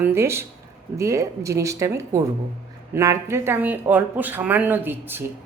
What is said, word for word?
সন্দেশ দিয়ে জিনিসটা আমি করব। নারকেলটা আমি অল্প সামান্য দিচ্ছি,